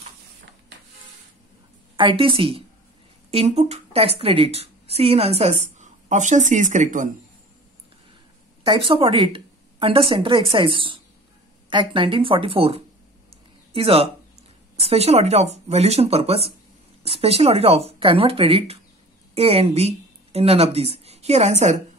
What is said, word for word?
I T C, input tax credit. See in answers, option C is correct one. Types of audit under Central Excise Act nineteen forty-four is a special audit of valuation purpose, special audit of convert credit, A and B, in none of these. Here answer